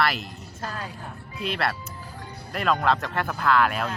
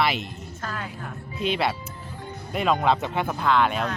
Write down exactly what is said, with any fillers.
ใช่ค่ะที่แบบได้รองรับจากแพทยสภาแล้ว